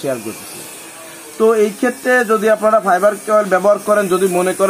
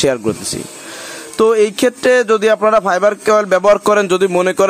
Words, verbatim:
Share করতেছি। তো এই ক্ষেত্রে যদি আপনারা ফাইবার কেবল ব্যবহার করেন, যদি মনে করেন